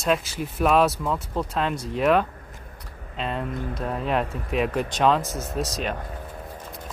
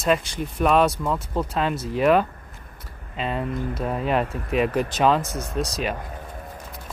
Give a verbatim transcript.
It actually flowers multiple times a year, and uh, yeah, I think there are good chances this year.